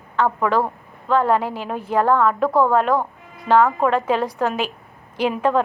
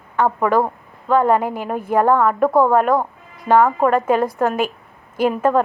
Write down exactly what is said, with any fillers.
అప్పుడు వాళ్ళని నేను ఎలా అడ్డుకోవాలో నాకు కూడా తెలుస్తుంది. ఇంతవరకు